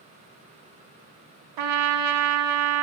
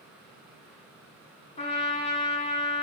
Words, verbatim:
(no speech)